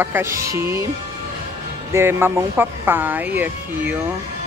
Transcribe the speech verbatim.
Abacaxi de mamão papai aqui, ó.